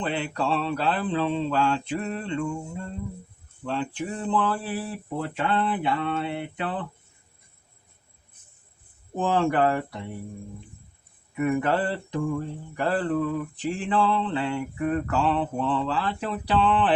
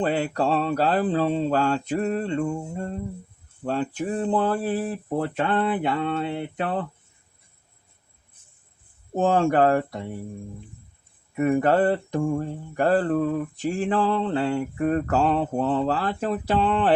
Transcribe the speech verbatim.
quê con gái lòng và chữ lù và chữ mỗi bộ trái dài cho quan gái tình cứ gái tôi gái lù chỉ nó này cứ có hoa vá cho cho